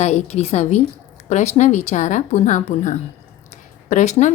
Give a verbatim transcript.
एकविसावी प्रश्न विचारा पुन्हा पुन्हा. प्रश्न